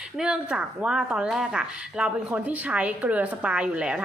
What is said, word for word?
เนื่องจากว่าตอนแรกอ่ะเราเป็นคนที่ใช้เกลือสปาอยู่แล้ว